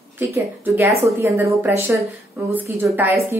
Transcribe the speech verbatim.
ठीक है। जो गैस होती है अंदर वो प्रेशर उसकी जो टायर्स की